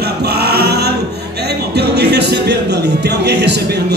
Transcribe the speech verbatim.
trabalho. É, irmão, tem alguém recebendo ali, tem alguém recebendo.